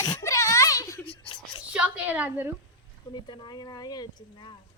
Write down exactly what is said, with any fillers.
Shock అయ్యారు అందరూ. పునీత నాగే నాగే వచ్చిందా?